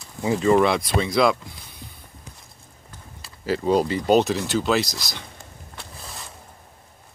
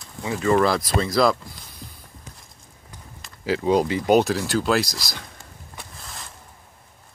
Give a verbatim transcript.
when the drill rod swings up, it will be bolted in two places.